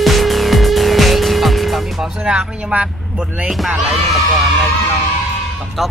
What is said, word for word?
มีบอมมีบอมสุดาไม่ยอมมาบทเลงมาอะไรนี่กับก่อนในน้องตบตบ